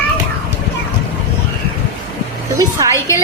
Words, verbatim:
তুমি সাইকেলে